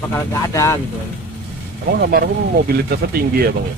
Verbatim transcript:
bakal nggak ada gitu. Emang almarhum mobilitasnya tinggi ya bang?